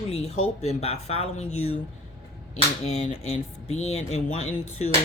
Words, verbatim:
truly hoping by following you and and, and being and wanting to